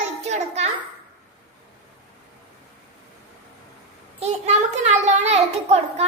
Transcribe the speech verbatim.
ഒഴിച്ചു കൊടുക്കാം. നമുക്ക് നല്ലോണം ഇളക്കി കൊടുക്കാം.